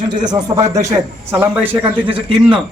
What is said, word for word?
संस्थापक अध्यक्ष आहेत सलामभाई शेख आणि त्यांच्या टीमनं